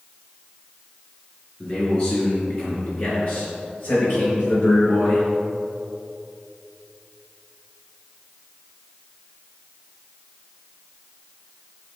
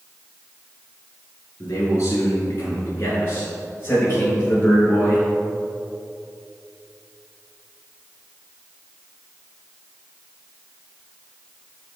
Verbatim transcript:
"They will soon become able to get us," said the king to the bird boy.